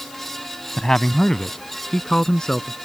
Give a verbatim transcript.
But having heard of it, he called himself